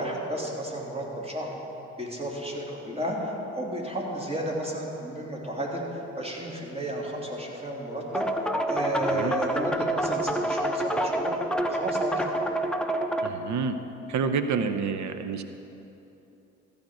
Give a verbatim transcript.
واحد بس مثلًا مرتب شهر بيتصرف في الشركة كلها، أو بيتحط زيادة مثلًا مما تعادل عشرين في المِيّة أو خمسة وعشرين في المِيّة من المرتب آآ لمدة مثلًا ست شهور، سبع شهور، خلاص على كده. اهم، حلو جدًا إن إن